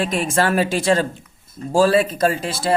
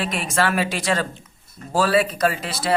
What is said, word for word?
कि एग्जाम में टीचर बोले कि कल टेस्ट है।